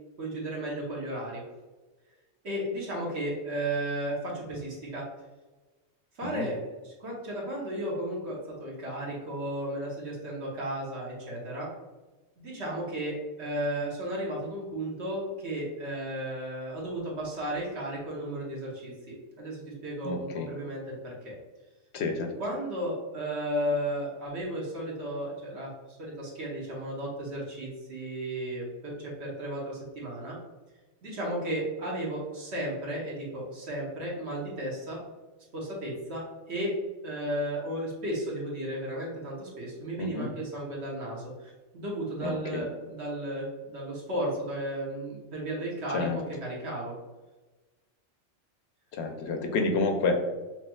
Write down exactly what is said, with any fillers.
coincidere meglio con gli orari. E diciamo che, ehm, faccio pesistica. Mh-mh. Fare c qua cioè da quando io comunque ho alzato il carico, me la sto gestendo a casa, eccetera, diciamo che, ehm, sono arrivato ad un punto che, ehm, ho dovuto abbassare il carico e il numero di esercizi. Adesso ti spiego un po' Okay. brevemente il perché. Sì, certo. Quando, ehm, avevo il solito cioè la solita scheda, diciamo, no, tot esercizi per cioè per tre volte a settimana, diciamo che avevo sempre, e dico sempre, mal di testa, spossatezza e, ehm, o spesso devo dire, veramente tanto spesso, mi veniva Mh-mh. anche il sangue dal naso, dovuto dal Okay. dal dallo sforzo, da ehm, per via del carico che Certo. caricavo. Certo, certo. E quindi comunque